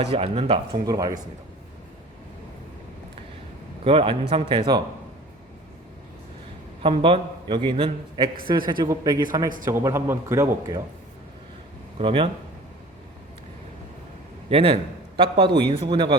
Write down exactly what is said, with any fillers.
하지 않는다 정도로 말하겠습니다. 그걸 아닌 상태에서 한번 여기 있는 x세제곱 빼기 삼 엑스제곱을 한번 그려볼게요. 그러면 얘는 딱 봐도 인수분해가